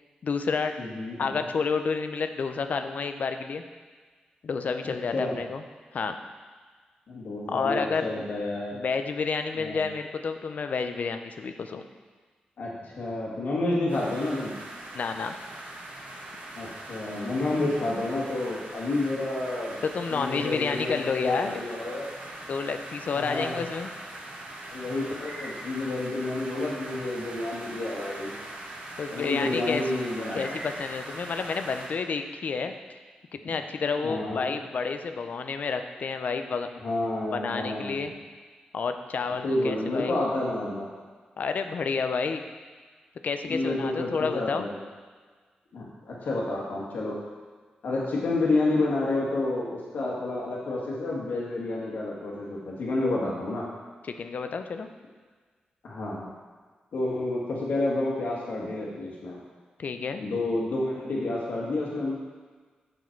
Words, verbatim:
दूसरा, हम्म, अगर छोले भटूरे नहीं मिले डोसा खा लूंगा एक बार के लिए, डोसा भी चल जाता अच्छा। है अपने को। हाँ। डोसा और भी अगर अच्छा होता है यार। वेज बिरयानी मिल जाए हाँ। मेरे को तो तो मैं वेज बिरयानी से भी खुश हूँ। अच्छा, तो नॉनवेज नहीं खाते ना तुम? ना ना। अच्छा, मैं नॉनवेज खाता हूँ ना, तो अभी मेरा तो तुम नॉन वेज मुझे बिरयानी कर लो वेजिटेरियन यार, खाने का है। दो लेग पीस और आ जाएंगे हाँ, उसमें। वही तो मुझे वेजिटेरियन बोला, मुझे बिरयानी जो है अभी, तो अभी बिरयानी बिरयानी कैसी कैसी बनाया। पसंद है तुम्हें? मतलब मैंने बनते हुए देखी है, कितने अच्छी तरह वो भाई हाँ बड़े से भगोने में रखते हैं भाई बग, हाँ बनाने के लिए। हाँ, और चावल सही बोला, कैसे मेरे को भाई। आता है बनाना। अरे बढ़िया भाई। तो कैसे कैसे मेरे को बनाते हो सब थोड़ा कुछ आता बताओ। है। अच्छा बताता हूँ चलो। अगर चिकन बिरयानी बना रहे हो तो उसका थोड़ा अलग प्रोसेस है, वेज बिरयानी का अलग प्रोसेस होता है। चिकन का बताता हूँ ना। चिकन का बताओ चलो। हाँ, तो सबसे पहले दो प्याज काट के रख ली उसमें। ठीक है। दो दो घंटे प्याज काट दिया उसमें।